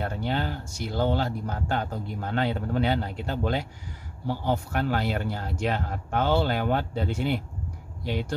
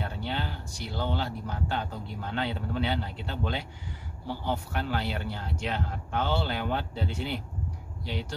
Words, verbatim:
layarnya silau lah di mata atau gimana ya teman-teman ya. Nah kita boleh meng-off-kan layarnya aja atau lewat dari sini, yaitu